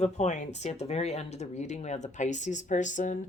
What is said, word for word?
the points. See, at the very end of the reading, we have the Pisces person